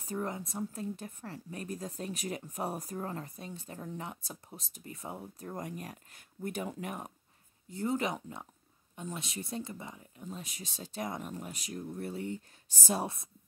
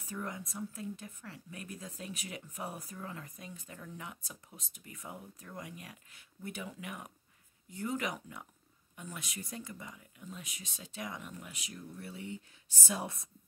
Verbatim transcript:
through on something different. Maybe the things you didn't follow through on are things that are not supposed to be followed through on yet. We don't know. You don't know unless you think about it, unless you sit down, unless you really self